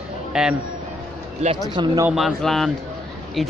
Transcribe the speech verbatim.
Um, left to kind of no man's land. He